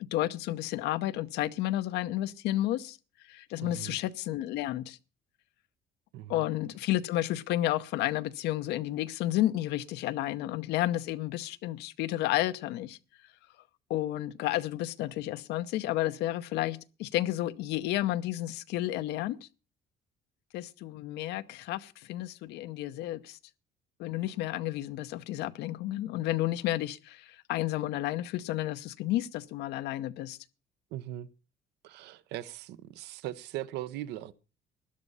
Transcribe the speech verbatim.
bedeutet so 'n bisschen Arbeit und Zeit, die man da so rein investieren muss, dass man es zu Mhm. schätzen lernt. Mhm. Und viele zum Beispiel springen ja auch von einer Beziehung so in die nächste und sind nie richtig alleine und lernen das eben bis ins spätere Alter nicht. Und gra also, du bist natürlich erst zwanzig, aber das wäre vielleicht ich denke so, je eher man diesen Skill erlernt, desto mehr Kraft findest du dir in dir selbst, wenn du nicht mehr angewiesen bist auf diese Ablenkungen und wenn du nicht mehr dich einsam und alleine fühlst, sondern dass du's genießt, dass du mal alleine bist. Mhm. Es es hört sich sehr plausibel an.